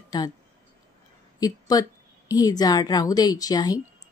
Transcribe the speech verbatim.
इतपत ही जाड राहू द्यायची आहे.